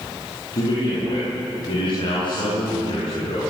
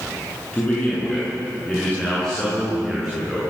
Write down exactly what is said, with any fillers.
To begin with, it is now several years ago.